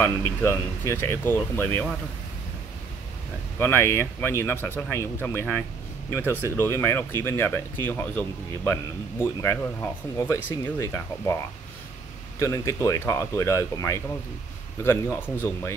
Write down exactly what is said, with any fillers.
Còn bình thường khi chạy eco nó có mười mê-ga-oát thôi. Đấy. Con này nhé, các bạn nhìn năm sản xuất hai nghìn không trăm mười hai. Nhưng mà thực sự đối với máy lọc khí bên Nhật ấy, khi họ dùng chỉ bẩn bụi một cái thôi, họ không có vệ sinh những gì cả, họ bỏ. Cho nên cái tuổi thọ, tuổi đời của máy các bác gần như họ không dùng mấy.